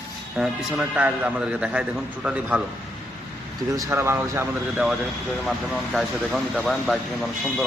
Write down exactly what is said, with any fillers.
পিছনের টায়ার আমাদেরকে দেখায়, দেখুন টোটালি ভালো, ঠিক আছে। সারা বাংলাদেশে আমাদেরকে দেওয়া যায়, মাধ্যমে অনেক টায়ার সাথে দেখাও নিতে পারেন, বাইকটি অনেক সুন্দর